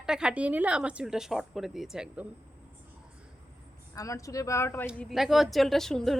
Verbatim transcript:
একটা খাটিয়ে নিলে আমার চুলটা শর্ট করে দিয়েছে একদম। আমার চুলের বারোটা বাজিয়ে দিয়েছে। দেখো চুলটা সুন্দর